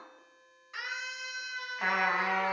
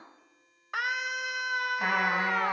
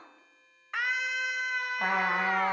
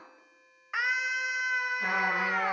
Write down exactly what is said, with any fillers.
(no speech)